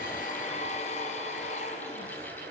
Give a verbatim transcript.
(no speech)